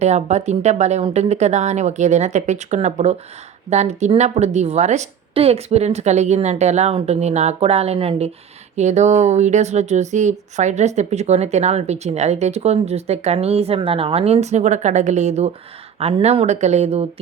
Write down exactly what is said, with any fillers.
అబ్బా తింటే భలే ఉంటుంది కదా అని ఒక ఏదైనా తెప్పించుకున్నప్పుడు దాన్ని తిన్నప్పుడు ది వరస్ట్ ఎక్స్పీరియన్స్ కలిగిందంటే ఎలా ఉంటుంది? నాకు కూడా అలానండి. ఏదో వీడియోస్లో చూసి ఫ్రైడ్ రైస్ తెప్పించుకొని తినాలనిపించింది. అది తెచ్చుకొని చూస్తే కనీసం దాని ఆనియన్స్ని కూడా కడగలేదు, అన్నం ఉడకలేదు.